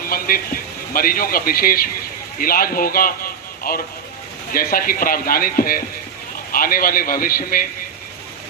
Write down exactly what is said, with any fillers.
संबंधित मरीजों का विशेष इलाज होगा और जैसा कि प्रावधानित है आने वाले भविष्य में